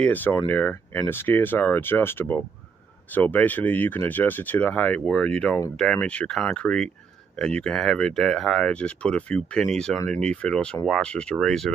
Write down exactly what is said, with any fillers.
skids on there, and the skids are adjustable. So basically you can adjust it to the height where you don't damage your concrete, and you can have it that high. Just put a few pennies underneath it or some washers to raise it